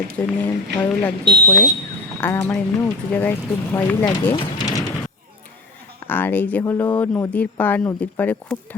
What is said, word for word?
এর জন্যে ভয়ও লাগছে উপরে, আর আমার এমনি উঁচু জায়গায় একটু ভয়ই লাগে। আর এই যে হলো নদীর পাড়, নদীর পাড়ে খুব